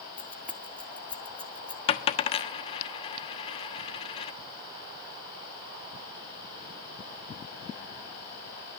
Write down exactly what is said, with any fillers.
(no speech)